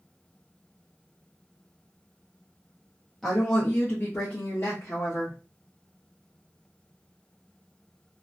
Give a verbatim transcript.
I don't want you to be breaking your neck, however.